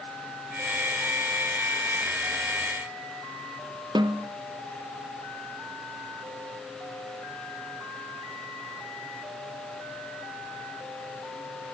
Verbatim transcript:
(no speech)